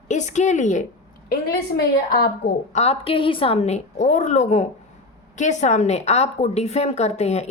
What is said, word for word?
इसके लिए इंग्लिश में ये आपको आपके ही सामने और लोगों के सामने आपको डिफेम करते हैं।